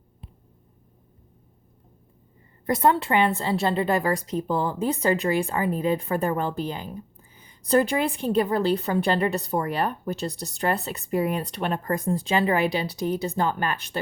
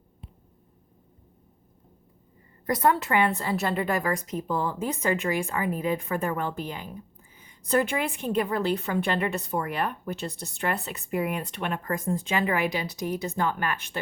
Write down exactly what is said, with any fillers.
For some trans and gender diverse people, these surgeries are needed for their well-being. Surgeries can give relief from gender dysphoria, which is distress experienced when a person's gender identity does not match their